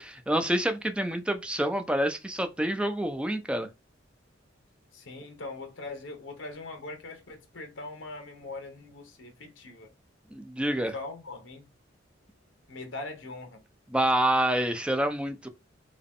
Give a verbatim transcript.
Eu não sei se é porque tem muita opção, mas parece que só tem jogo ruim, cara. Sim, então, vou trazer, vou trazer um agora que eu acho que vai despertar uma memória em você, efetiva. Vou Diga. falar o nome, hein? Medalha de honra. Bah, esse era muito.